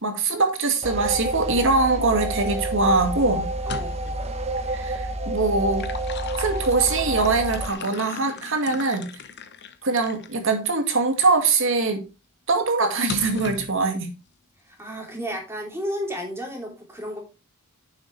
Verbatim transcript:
막 수박 주스 마시고 이런 거를 되게 좋아하고, 어, 뭐, 큰 도시 여행을 가거나 하, 하면은 그냥 약간 좀 정처 없이 떠돌아다니는 걸 좋아해. 아, 그냥 약간 행선지 안정해놓고 그런 거